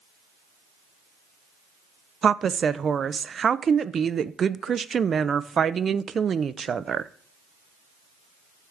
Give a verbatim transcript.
Papa, said Horace, how can it be that good Christian men are fighting and killing each other?